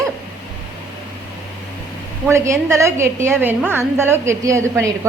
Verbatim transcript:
உங்களுக்கு எந்த அளவுக்கு கெட்டியாக வேணுமோ அந்த அளவுக்கு கெட்டியாக இது பண்ணிட்டு